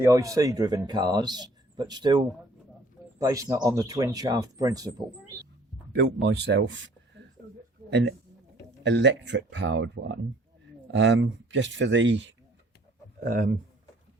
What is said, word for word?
I C-driven cars, but still basing it on the twin shaft principle. Built myself an electric powered one, um, just for the um,